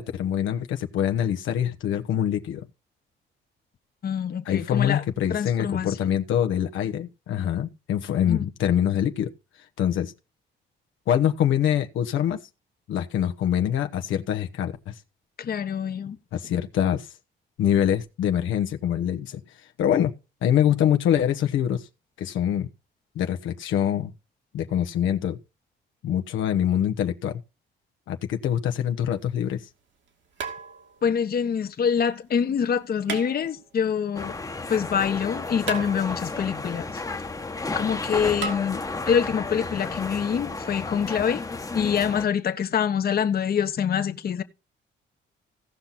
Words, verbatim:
termodinámica se puede analizar y estudiar como un líquido. Mm, ok, Hay como fórmulas que la predicen el transformación. comportamiento del aire, ajá, en, fu- Mm, en términos de líquido. Entonces, ¿cuál nos conviene usar más? Las que nos convienen a, a ciertas escalas, claro, obvio. a ciertos niveles de emergencia, como él le dice. Pero bueno, a mí me gusta mucho leer esos libros que son de reflexión, de conocimiento, mucho de mi mundo intelectual. ¿A ti qué te gusta hacer en tus ratos libres? Bueno, yo en mis, relat- en mis ratos libres, yo pues bailo y también veo muchas películas. Como que mm, la última película que me vi fue Conclave y además ahorita que estábamos hablando de Dios, se me hace que